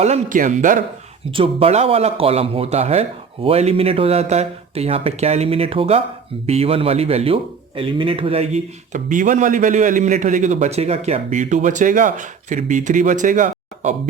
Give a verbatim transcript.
Column के अंदर जो बड़ा वाला कॉलम होता है वो एलिमिनेट हो जाता है। तो यहाँ पे क्या एलिमिनेट होगा, बी वन वाली वैल्यू एलिमिनेट हो जाएगी। तो बी वन वाली वैल्यू एलिमिनेट हो जाएगी तो बचेगा क्या, बी टू बचेगा, फिर बी थ्री बचेगा और